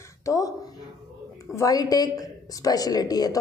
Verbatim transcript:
तो वाइट एक स्पेशलिटी है। तो